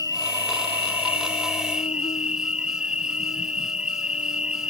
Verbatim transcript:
(no speech)